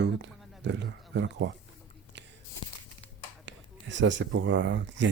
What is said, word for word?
de la, de la croix. Et ça, c'est pour euh, gagner.